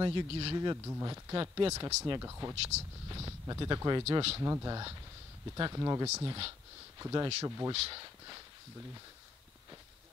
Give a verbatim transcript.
На юге живет, думает, капец, как снега хочется. А ты такой идешь, ну да, и так много снега. Куда еще больше? Блин.